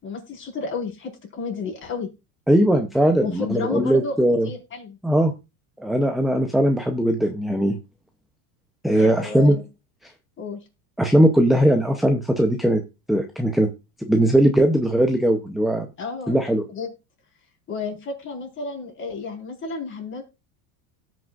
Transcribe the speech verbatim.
ممثل شاطر أوي في حتّة الكوميدي دي أوي. أيوه فعلًا، وفي ما أنا الدراما باقول لِك برضه خطير حلو. آه، أنا أنا أنا فعلًا باحبه جدًا يعني آآ أفلامه آآ قُل. أفلامه كلّها يعني آه فعلًا الفترة دي كانت كان كانت بالنسبة لي بجد بتغيّر لي جو، اللي هو آه، كلّها حلوة. بجد. وفاكرة مثلًا آآ يعني مثلًا همام